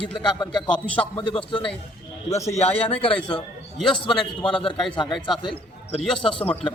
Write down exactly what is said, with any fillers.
का आपण काय कॉफी शॉपमध्ये बसलो नाही किंवा असं या या नाही करायचं, यस म्हणायचं. तुम्हाला जर काही सांगायचं असेल तर यस असं म्हटलं.